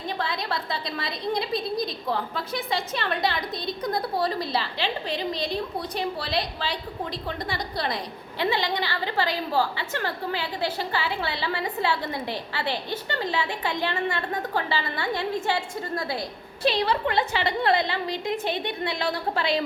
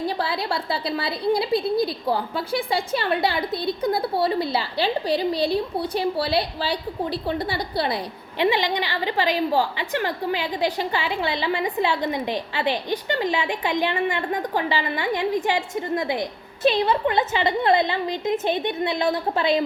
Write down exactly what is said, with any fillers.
കഴിഞ്ഞ ഭാര്യ ഭർത്താക്കന്മാർ ഇങ്ങനെ പിരിഞ്ഞിരിക്കോ? പക്ഷേ സച്ചി അവളുടെ അടുത്ത് ഇരിക്കുന്നത് പോലുമില്ല. രണ്ടുപേരും മേലിയും പൂച്ചയും പോലെ വഴക്ക് കൂടിക്കൊണ്ട് നടക്കുകയാണ്. എന്നല്ല അങ്ങനെ അവർ പറയുമ്പോൾ അച്ഛമ്മക്കും ഏകദേശം കാര്യങ്ങളെല്ലാം മനസ്സിലാകുന്നുണ്ട്. അതെ, ഇഷ്ടമില്ലാതെ കല്യാണം നടന്നത് കൊണ്ടാണെന്നാണ് ഞാൻ വിചാരിച്ചിരുന്നത്. പക്ഷെ ഇവർക്കുള്ള ചടങ്ങുകളെല്ലാം വീട്ടിൽ ചെയ്തിരുന്നല്ലോ എന്നൊക്കെ പറയും.